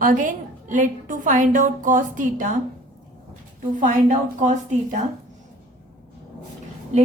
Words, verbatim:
Again, let to find out cos theta. To find out cos theta,